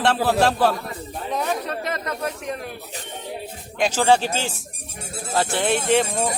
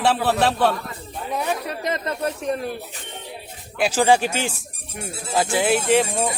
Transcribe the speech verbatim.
দাম কম দাম কম একশো টাকা পিস। আচ্ছা এই যে